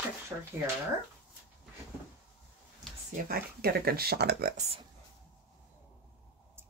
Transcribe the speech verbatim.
picture here. Let's see if I can get a good shot of this.